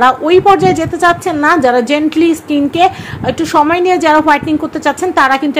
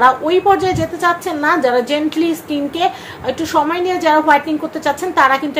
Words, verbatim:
ওই পর্যায়ে যেতে চাচ্ছেন না, যারা জেন্টলি স্কিনকে একটু সময় নিয়ে যারা হোয়াইটনিং করতে চাচ্ছেন তারা কিন্তু